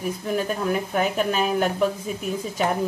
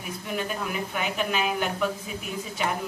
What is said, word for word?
crispy होने तक हमने फ्राई करना है, लगभग इसे तीन से चार